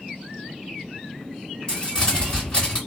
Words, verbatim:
(no speech)